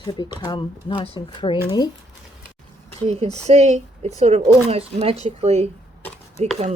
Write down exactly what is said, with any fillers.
to become nice and creamy. So you can see it sort of almost magically becomes